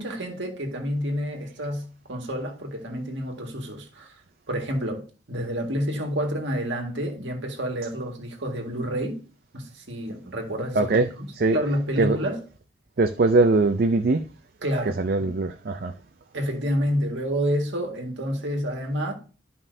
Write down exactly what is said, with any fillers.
mucha gente que también tiene estas consolas porque también tienen otros usos. Por ejemplo, desde la PlayStation cuatro en adelante ya empezó a leer los discos de Blu-ray. No sé si recuerdas esos Ok, discos. sí, Claro, las que películas. después del D V D que Claro, salió el Blu-ray. Ajá. efectivamente. Luego de eso, entonces, además,